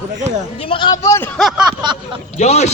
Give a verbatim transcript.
Hindi makabon! Josh!